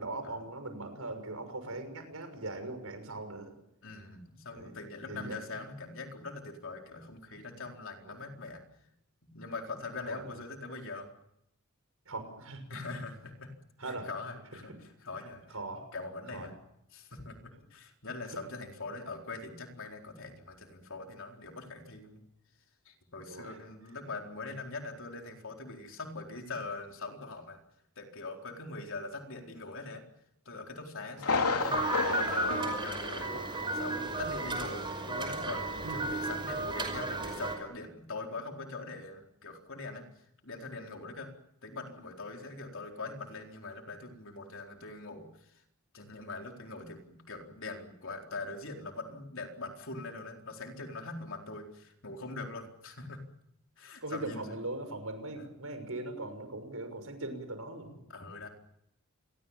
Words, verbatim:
đầu óc ông nó bình mẫn hơn, kiểu ông không phải ngáp ngáp dài với một ngày hôm sau nữa. Ừ. Xong Đấy, tỉnh dậy lúc thì năm giờ sáng thì cảm giác cũng rất là tuyệt vời, kiểu không khí nó trong lành, nó mát mẻ. Nhưng mà khoảng thời gian đấy ông có giữ tới bây giờ không? không hết rồi. Khó ha. Khó nhỉ. Khó, Cả một vấn đề khó. ha. Nhất là sống trên thành phố đấy, ở quê thì chắc may này có thể, nhưng mà trên thành phố thì nó điều bất khả thi. Hồi Đúng xưa rồi. lúc mà mới đến năm nhất là tôi lên thành phố, tôi bị sốc bởi cái giờ sống của họ mà. Tại kiểu ở quê cứ mười giờ là tắt điện đi ngủ hết đấy. Tôi ở ký túc xá, xong xong tắt điện đi ngủ, có còn chuẩn bị sẵn điện ngủ điện theo, để vì sợ kiểu điện tối quá không có chỗ để kiểu không có đèn ấy, điện theo đèn ngủ đấy cơ. Tính bật buổi tối sẽ kiểu tối quá thì bật lên, nhưng mà lúc đấy tôi mười một giờ là tôi ngủ. Chứ nhưng mà lúc tôi ngủ thì kiểu đèn của tòa đối diện nó vẫn đèn bật full lên rồi đấy, nó sáng trưng, nó hắt vào mặt tôi, ngủ không được luôn. Có khi Xong từ nhìn phòng mình luôn, phòng mình mấy mấy thằng kia nó còn nó cũng kiểu còn sáng trưng như tụi nó luôn. ở đó